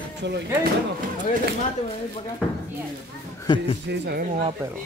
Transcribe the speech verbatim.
Solo yo. Bueno, a veces mate, a ver para acá. Sí, sí, sabemos más, pero.